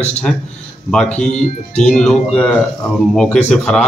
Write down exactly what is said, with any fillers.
हैं। बाकी तीन लोग मौके से फरार